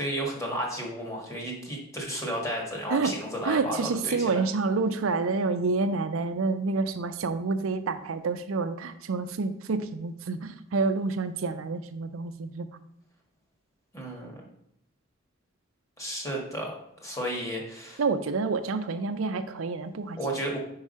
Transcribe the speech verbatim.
所以有很多垃圾屋嘛，就一一都是塑料袋子，然后瓶子乱七八就是糟的堆新闻起来。上露出来的那种爷爷奶奶的那个什么小屋子，一打开都是这种什么废废瓶子，还有路上捡来的什么东西，是吧？嗯，是的，所以那我觉得我这样囤相片还可以的，不花钱。我觉得我